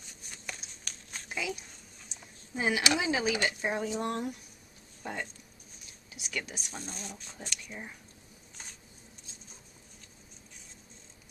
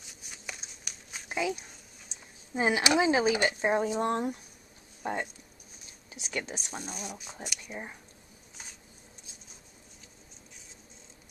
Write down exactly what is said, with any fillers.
Okay, then I'm going to leave it fairly long, but just give this one a little clip here.